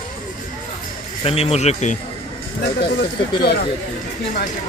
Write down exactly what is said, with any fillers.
Самі мужики.